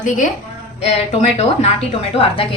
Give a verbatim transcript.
ಮೊದಲಿಗೆ ಟೊಮೆಟೊ, ನಾಟಿ ಟೊಮೆಟೊ ಅರ್ಧ ಕೆ